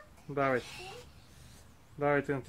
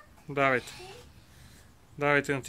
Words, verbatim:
Давайте. Давайте на